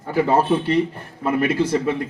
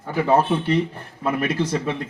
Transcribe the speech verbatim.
అంటే డాక్టర్కి మన మెడికల్ సిబ్బందికి